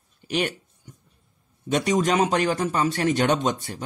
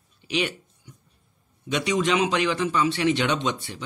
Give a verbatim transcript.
એ ગતિ ઉર્જામાં પરિવર્તન પામશે, એની ઝડપ વધશે.